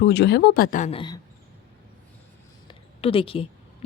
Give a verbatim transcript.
To जो है वो बताना है। तो देखिए